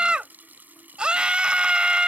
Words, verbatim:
(no speech)